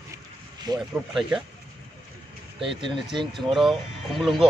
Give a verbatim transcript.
bo approve khlaika tei tini ching chingoro khumlungo